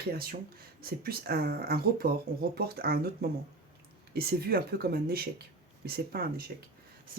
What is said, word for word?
création, c'est plus un, un report, on reporte à un autre moment. Et c'est vu un peu comme un échec, mais c'est pas un échec.